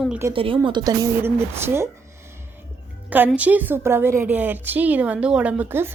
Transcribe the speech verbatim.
உங்களுக்கே தெரியும் மொத்த தண்ணியும் இருந்துருச்சு. கஞ்சி சூப்பராகவே ரெடி ஆயிடுச்சு. இது வந்து உடம்புக்கு